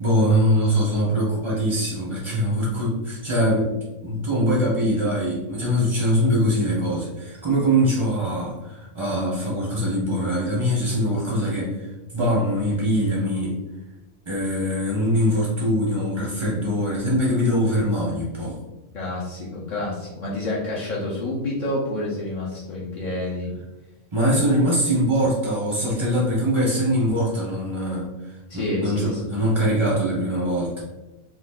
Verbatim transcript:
Boh, non lo so, sono preoccupatissimo perché per cui- cioè, tu non puoi capire, dai, ma cioè, a me succedono sempre così le cose. Come comincio a, a fare qualcosa di buono nella vita mia, c'è sempre qualcosa che va, mi piglia, mi, eh, un infortunio, un raffreddore, sempre che mi devo fermare ogni po'. Classico, classico. Ma ti sei accasciato subito oppure sei rimasto in piedi? Ma ne sono rimasto in porta, ho saltellato perché comunque essendo in porta non, non, Sì, non sì, ci ho sì. non ho caricato le prime volte.